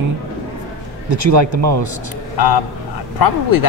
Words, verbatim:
that you like the most? Uh, probably that.